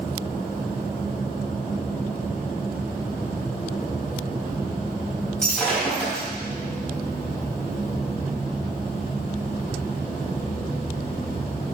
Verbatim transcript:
(no speech)